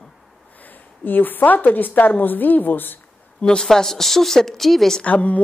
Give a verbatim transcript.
E o fato de estarmos vivos nos faz susceptíveis a